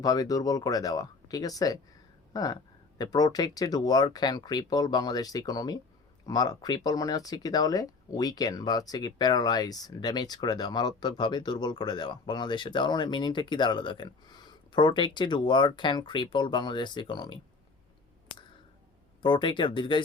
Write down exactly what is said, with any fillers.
ভাবে দুর্বল করে দেওয়া, ঠিক আছে। হ্যাঁ, the protected work can cripple Bangladesh economy. Cripple মানে হচ্ছে কি তাহলে উইকেন বা হচ্ছে কি প্যারালাইজ, ড্যামেজ করে দেওয়া, মারাত্মকভাবে দুর্বল করে দেওয়া বাংলাদেশে। তাহলে মিনিংটা কি দাঁড়ালো দেখেন, protected work can cripple Bangladesh economy. Protected দীর্ঘ